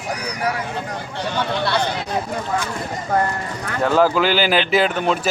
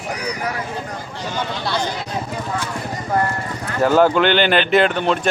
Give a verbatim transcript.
எல்லா குழியிலையும் நெட்டி எடுத்து முடிச்சு